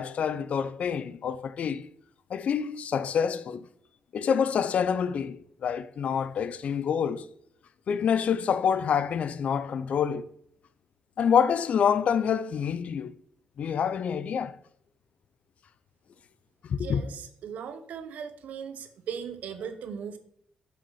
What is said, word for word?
lifestyle without pain or fatigue, I feel successful. It's about sustainability, right? Not extreme goals. Fitness should support happiness, not control it. And what does long term health mean to you? Do you have any idea? Yes, long term health means being able to move